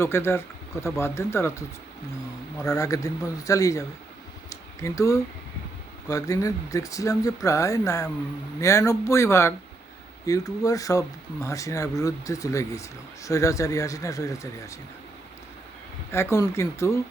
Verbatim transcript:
লোকেদের কথা বাদ দেন, তারা তো মরার আগের দিন পর্যন্ত চালিয়ে যাবে। কিন্তু কয়েকদিনে দেখছিলাম যে প্রায় নিরানব্বই ভাগ ইউটিউবার সব হাসিনার বিরুদ্ধে চলে গিয়েছিল, স্বৈরাচারী হাসিনা স্বৈরাচারী হাসিনা। এখন কিন্তু